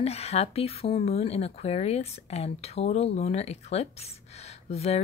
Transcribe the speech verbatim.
Happy full moon in Aquarius and total lunar eclipse. Very